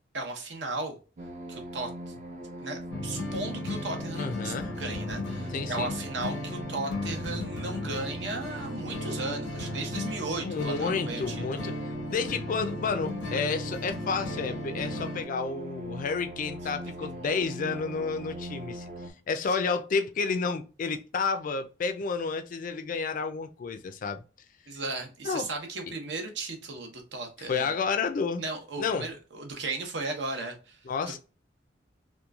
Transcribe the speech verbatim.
é uma final que o Tottenham, né? Supondo que o Tottenham uhum. ganhe, né? Sim, é sim. uma final que o Tottenham não ganha há muitos anos, desde dois mil e oito. Muito, muito. Desde quando, mano, é, é fácil, é, é só pegar o Harry Kane, tá, ficou dez anos no, no time. É só olhar o tempo que ele não, ele tava, pega um ano antes ele ganhar alguma coisa, sabe? Exato. E não, você sabe que o primeiro título do Tottenham... Foi agora do... Não, o não. Primeiro, do Kane foi agora. Nossa.